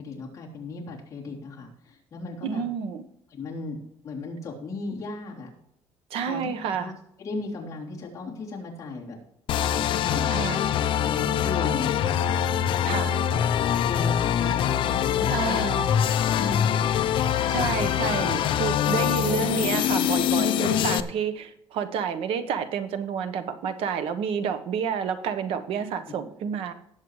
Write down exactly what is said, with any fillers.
ดิตแล้วกลายเป็นหนี้บัตรเครดิตอะค่ะ แล้วมันก็อืแบบมเหมือนมันเหมือนมันจบหนี้ยากอะใช่พอที่แบค่ะบว่าไม่ได้มีกำลังที่จะต้องที่จะมาจ่ายแบบจ่ายจ่ายหนี้ทุกวันทุกเดือนอย่างเงี้ยค่ะค่ะคือมันใช่อืมใช่ใช่คือได้ยินเรื่องนี้อะค่ะบ่อยๆเรื่องการที่พอจ่ายไม่ได้จ่ายเต็มจำนวนแต่แบบมาจ่ายแล้วมีดอกเบี้ยแล้วกลายเป็นดอกเบี้ยสะสมขึ้นมา